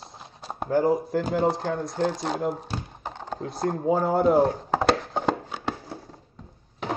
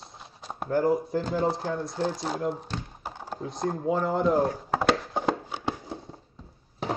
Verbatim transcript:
Metal, thin metals count as hits, even though we've seen one auto.